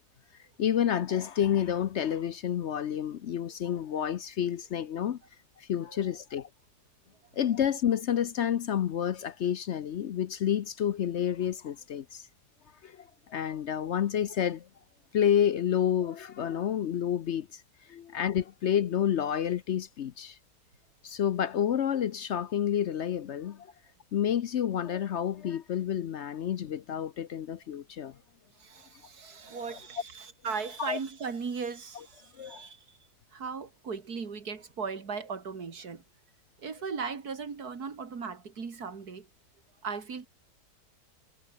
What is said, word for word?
Even adjusting the television volume using voice feels like no futuristic. It does misunderstand some words occasionally, which leads to hilarious mistakes. And uh, once I said play low, uh, no low beats, and it played no loyalty speech. So, but overall, it's shockingly reliable. Makes you wonder how people will manage without it in the future. What I find funny is how quickly we get spoiled by automation. If a light doesn't turn on automatically someday, I feel